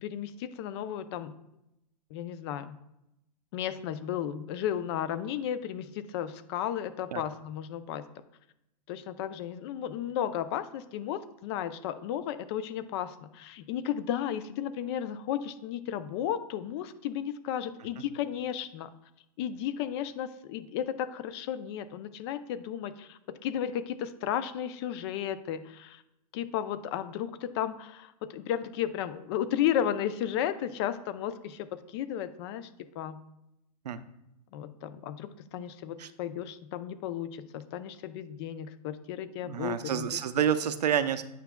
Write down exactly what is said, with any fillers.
переместиться на новую там, я не знаю, местность. Был жил на равнине, переместиться в скалы- это Так. опасно, можно упасть там. Точно так же, я не з ну, м много опасностей. Мозг знает, что новое- это очень опасно. И никогда, если ты, например, захочешь сменить работу, мозг тебе не скажет: Мгм. "Иди, конечно, иди, конечно, с и это так хорошо". Нет, он начинает те думать, подкидывать какие-то страшные сюжеты. Типа вот: "А вдруг ты там" Вот прям такие прям утрированные сюжеты часто мозг еще подкидывает, знаешь, типа Хм. вот там: "А вдруг ты останешься, вот пойдешь, там не получится, останешься без денег, с квартирой тебя Ага, соз выгонят". создаёт состояние с